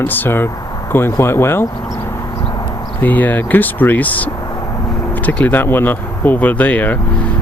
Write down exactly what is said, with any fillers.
are going quite well. The uh, gooseberries, particularly that one over there,